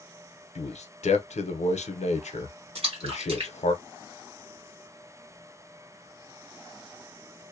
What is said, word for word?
He was deaf to the voice of nature, as she has hearkened